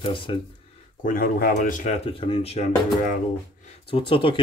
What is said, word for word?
Persze egy konyharuhával is lehet, hogyha nincs ilyen hőálló cuccotok.